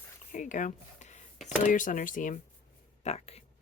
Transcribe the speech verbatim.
There you go. Still your center seam. Back.